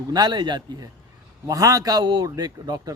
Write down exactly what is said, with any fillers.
रुग्णालय जाती है, वहाँ का वो डॉक्टर